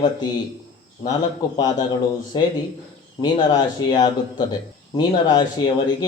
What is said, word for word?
ರೇವತಿ ನಾಲ್ಕು ಪಾದಗಳು ಸೇರಿ ಮೀನರಾಶಿಯಾಗುತ್ತದೆ. ಮೀನರಾಶಿಯವರಿಗೆ